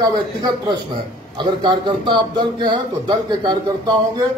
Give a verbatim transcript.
व्यक्तिगत प्रश्न है। अगर कार्यकर्ता आप दल के हैं तो दल के कार्यकर्ता होंगे।